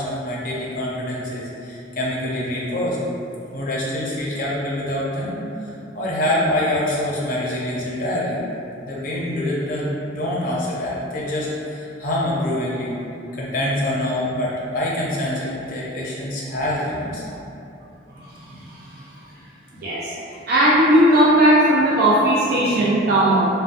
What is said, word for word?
when daily confidence is chemically reinforced? Would I still feel capable without them? Or have I outsourced my resilience entirely? The wind do- do- don't answer that. They just hum approvingly, content for now, but I can sense it. Their patience has limits. Yes. And when you come back from the coffee station calmer,